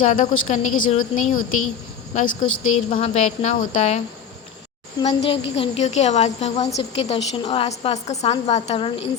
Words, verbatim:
ज़्यादा कुछ करने की ज़रूरत नहीं होती, बस कुछ देर वहाँ बैठना होता है। मंदिरों की घंटियों की आवाज़, भगवान शिव के दर्शन और आसपास का शांत वातावरण इन